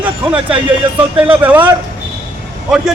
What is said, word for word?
होना चाहिए ये सौतेला व्यवहार और ये